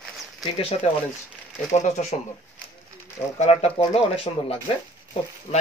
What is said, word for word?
পিঙ্কের সাথে অরেঞ্জ এই কন্ট্রাস্টটা সুন্দর এবং কালারটা পরলেও অনেক সুন্দর লাগবে। খুব